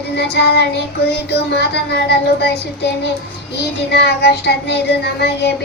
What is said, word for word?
ಚಾಲನೆ ಕುರಿತು ಮಾತನಾಡಲು ಬಯಸುತ್ತೇನೆ. ಈ ದಿನ ಆಗಸ್ಟ್ ಹದಿನೈದು ನಮಗೆ